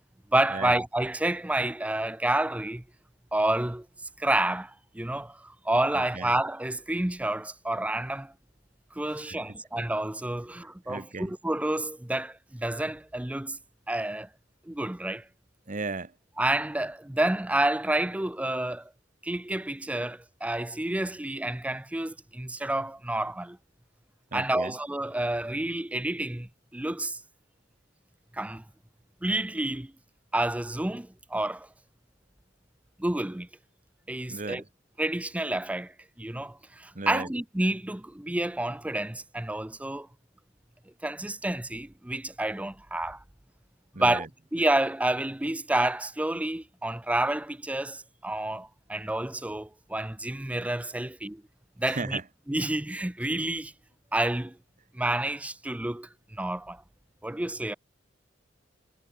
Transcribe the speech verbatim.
But Yeah. why I checked my uh, gallery, all scrap, you know, all I Okay. had is screenshots or random questions and also uh, Okay. food photos that doesn't uh, looks uh, good, right? Yeah. And then I'll try to uh, click a picture I seriously and confused instead of normal. And Okay. also uh, real editing looks completely as a Zoom or Google Meet is a Right. traditional effect, you know. I Right. think need to be a confidence and also consistency, which I don't have. But Right. maybe I, I will be start slowly on travel pictures uh, and also one gym mirror selfie that makes me really I'll manage to look normal. What do you say?